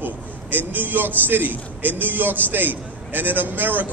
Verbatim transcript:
in New York City, in New York State, and in America.